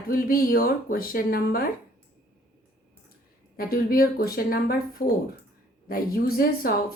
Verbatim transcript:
that will be your question number that will be your question number four. The uses of